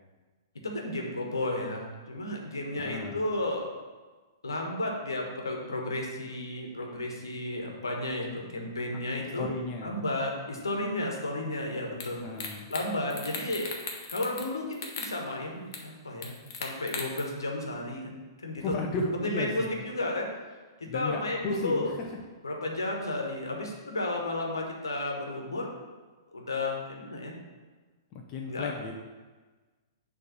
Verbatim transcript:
Itu kan game foto ya, cuma gamenya Hmm. itu lambat dia pro progresi progresi apanya itu, campaign-nya itu Story-nya. lambat, historinya story-nya, iya betul, Hmm. lambat. Jadi kalau dulu kita bisa main apa ya, sampai dua belas jam sehari kan gitu. Waduh, Seperti iya main sih. musik juga kan, kita Dan nggak main dulu pusing. berapa jam sehari, habis itu udah lama-lama kita berumur, udah gimana ya Makin nggak flat gitu.